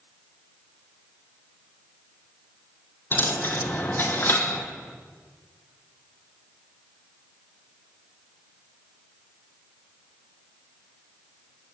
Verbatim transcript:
(no speech)